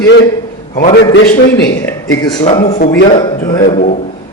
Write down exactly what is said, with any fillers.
ये हमारे देश में ही नहीं है, एक इस्लामोफोबिया जो है वो